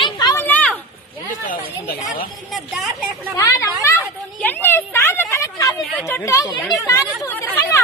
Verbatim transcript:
ఎన్ని సార్లు collector office చుట్టూ ఎన్ని సార్లు